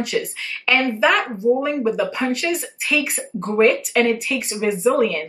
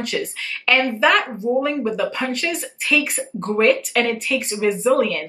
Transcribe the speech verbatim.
punches. And that rolling with the punches takes grit and it takes resilience.